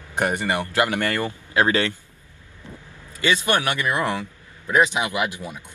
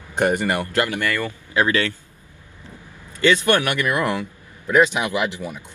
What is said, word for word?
Because, you know, driving a manual every day, it's fun, don't get me wrong. But there's times where I just want to